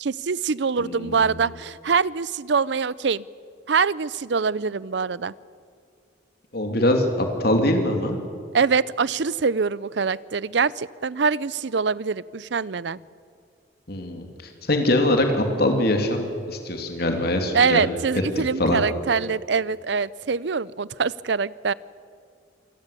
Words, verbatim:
Kesin Sid olurdum bu arada. Her gün Sid olmaya okeyim. Her gün Sid olabilirim bu arada. O biraz aptal değil mi ama? Evet, aşırı seviyorum bu karakteri. Gerçekten her gün Sid olabilirim üşenmeden. Hmm. Sen genel olarak aptal bir yaşam istiyorsun galiba ya. Evet, çizgi film karakterleri. Evet, evet. Seviyorum o tarz karakter.